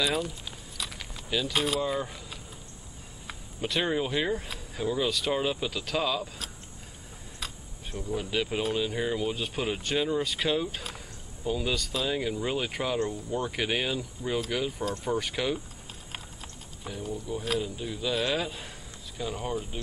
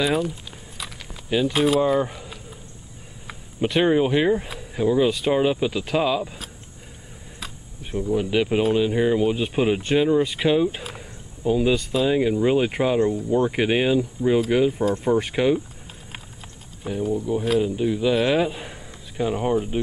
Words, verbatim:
down into our material here, and we're going to start up at the top. So we'll go ahead and dip it on in here, and we'll just put a generous coat on this thing and really try to work it in real good for our first coat. And we'll go ahead and do that. It's kind of hard to do